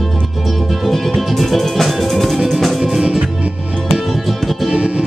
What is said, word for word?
(no speech)